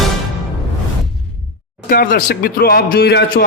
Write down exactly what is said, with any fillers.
નમસ્કાર દર્શક મિત્રો, આપ જોઈ રહ્યા છો